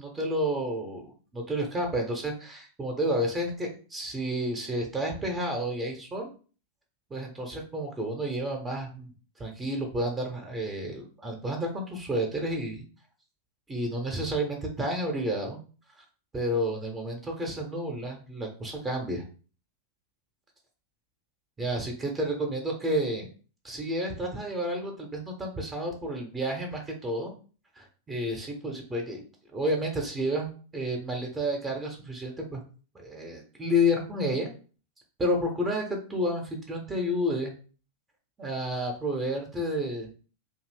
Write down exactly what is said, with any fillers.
no te lo, no te lo escapas. Entonces, como te digo, a veces es que si, si está despejado y hay sol, pues entonces como que uno lleva más tranquilo, puede andar, eh, a- puedes andar con tus suéteres y, y no necesariamente tan abrigado, pero en el momento que se nubla, la cosa cambia. Ya, así que te recomiendo que si lleves, trata de llevar algo tal vez no tan pesado por el viaje más que todo. Eh, sí, pues, sí, pues, eh, obviamente si llevas eh, maleta de carga suficiente, pues eh, lidiar con ella, pero procura de que tu anfitrión te ayude a proveerte